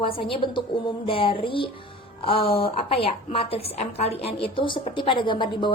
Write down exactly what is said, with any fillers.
Bahwasanya bentuk umum dari uh, apa ya matriks M kali N itu seperti pada gambar di bawah